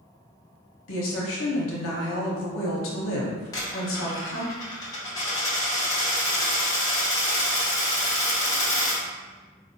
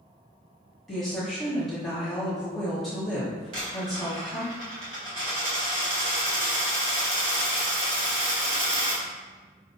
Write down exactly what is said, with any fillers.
The assertion and denial of the will to live when self-conscious.